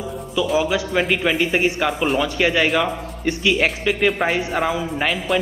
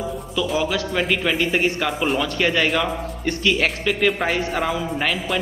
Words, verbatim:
तो अगस्त twenty twenty तक इस कार को लॉन्च किया जाएगा। इसकी expected price around nine point